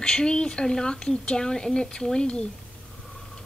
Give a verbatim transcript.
Trees are knocking down and it's windy.